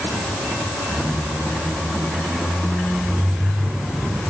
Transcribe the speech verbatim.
(no speech)